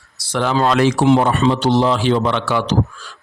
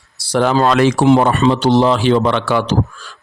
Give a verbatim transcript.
അസ്സലാമു അലൈക്കും വറഹ്മത്തുള്ളാഹി വബറകാതുഹു.